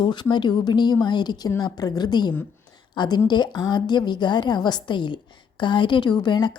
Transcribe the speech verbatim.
സൂക്ഷ്മരൂപിണിയുമായിരിക്കുന്ന പ്രകൃതിയും അതിൻ്റെ ആദ്യ വികാരാവസ്ഥയിൽ കാര്യരൂപേണ